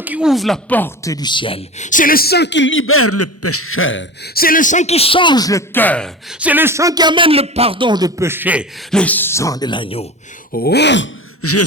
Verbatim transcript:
qui ouvre la porte du ciel. C'est le sang qui libère le pécheur. C'est le sang qui change le cœur. C'est le sang qui amène le pardon des péchés. Le sang de l'agneau. Oh, Jésus.